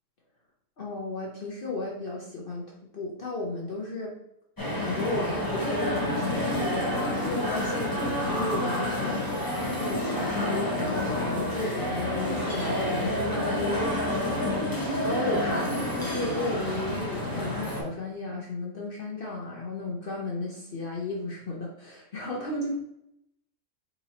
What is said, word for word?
哦，我平时我也比较喜欢徒步，但我们都是感觉我是不是那种很习惯性徒步的选手，就是喜欢那种长距离的路线，在漫步路上走走。然后我还特意就是买那种好专业啊，什么登山杖啊，然后那种专门的鞋啊、衣服什么的，然后他们就